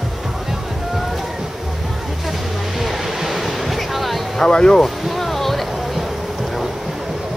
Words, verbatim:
How are you?